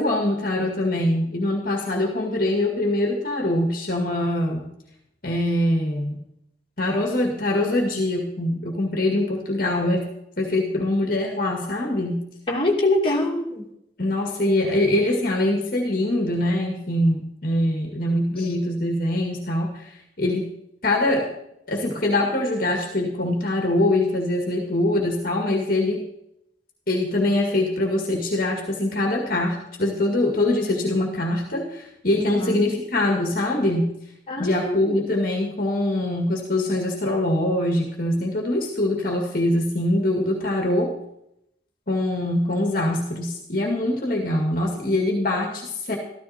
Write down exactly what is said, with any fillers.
Eu amo tarô também. E no ano passado eu comprei meu primeiro tarô, que chama é, tarô, Zo- tarô Zodíaco. Eu comprei ele em Portugal. é- Foi feito por uma mulher lá, sabe? Ai, que legal. Nossa, e é- ele, assim, além de ser lindo, né? Enfim, é, ele é muito bonito, os desenhos e tal. Ele, cada. Assim, porque dá pra eu julgar, tipo, ele como tarô e fazer as leituras e tal, mas ele ele também é feito para você tirar, tipo assim, cada carta. Tipo assim, todo, todo dia você tira uma carta e aí tem um Aham. significado, sabe? De Ah, acordo também com, com as posições astrológicas. Tem todo um estudo que ela fez, assim, do, do tarô com, com os astros. E é muito legal. Nossa, e ele bate certo.